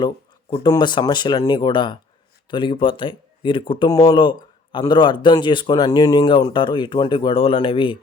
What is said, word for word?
కుటుంబ సమస్యలన్నీ కూడా తొలగిపోతాయి. వీరి కుటుంబంలో అందరూ అర్థం చేసుకొని అన్యోన్యంగా ఉంటారు. ఎటువంటి గొడవలు అనేవి